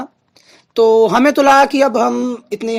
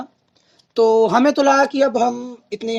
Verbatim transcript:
तो हमें तो लगा कि अब हम इतने